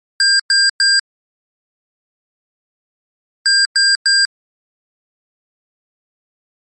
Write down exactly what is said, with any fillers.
(no speech)